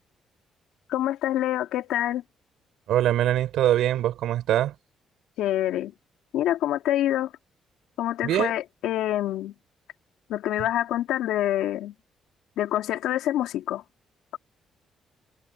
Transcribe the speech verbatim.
¿Cómo estás, Leo? ¿Qué tal? Hola Melanie, ¿todo bien? ¿Vos cómo estás? Chévere. Mira cómo te ha ido, cómo te Bien. fue em, lo que me ibas a contar de, del concierto de ese músico.